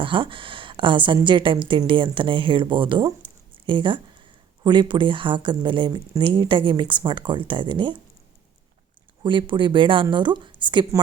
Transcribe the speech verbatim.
ಸಂಜೆ ಟೈಮ್ ತಿಂಡಿ ಅಂತಲೇ ಹೇಳ್ಬೋದು. ಈಗ ಹುಳಿ ಪುಡಿ ಹಾಕಿದ್ಮೇಲೆ ನೀಟಾಗಿ ಮಿಕ್ಸ್ ಮಾಡ್ಕೊಳ್ತಾ ಇದ್ದೀನಿ. ಹುಳಿ ಪುಡಿ ಬೇಡ ಅನ್ನೋರು ಸ್ಕಿಪ್